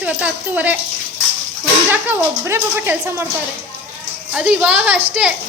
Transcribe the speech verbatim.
ಇವತ್ತು ಹತ್ತುವರೆ ಮಂಜಕ್ಕ ಒಬ್ಬರೇ ಪಾಪ ಕೆಲಸ ಮಾಡ್ತಾರೆ. ಅದು ಇವಾಗ ಅಷ್ಟೇ